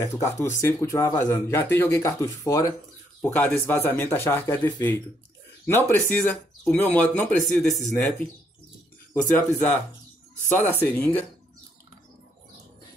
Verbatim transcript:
O cartucho sempre continuava vazando. Já até joguei cartucho fora por causa desse vazamento, achava que era defeito. Não precisa, o meu moto não precisa desse snap. Você vai precisar só da seringa.